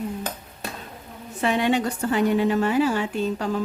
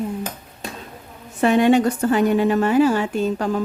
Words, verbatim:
Sana nagustuhan nyo na naman ang ating pamamagitan.